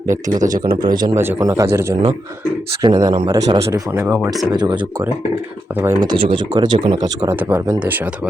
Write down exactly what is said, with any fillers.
ব্যক্তিগত যে কোনো প্রয়োজন বা যে কোনো কাজের জন্য স্ক্রিনে দেওয়া নাম্বারে সরাসরি ফোনে বা হোয়াটসঅ্যাপে যোগাযোগ করে অথবা ইমেতে যোগাযোগ করে যে কোনো কাজ করাতে পারবেন দেশে অথবা